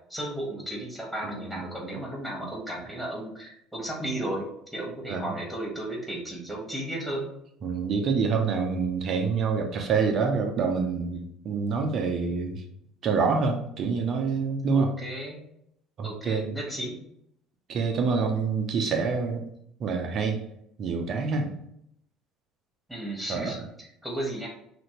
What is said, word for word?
sơ bộ một chuyến đi Sapa là như nào, còn nếu mà lúc nào mà ông cảm thấy là ông ông sắp đi rồi thì ông có thể à. hỏi để tôi tôi có thể chỉ cho ông chi tiết hơn. Ừ, vậy có gì hôm nào mình hẹn nhau gặp cà phê gì đó rồi bắt đầu mình nói về cho rõ hơn, kiểu như nói đúng không? Ok, ok, nhất trí. Ok, cảm ơn ông chia sẻ là hay nhiều cái ha. Ừ. Rồi. Không có gì nha.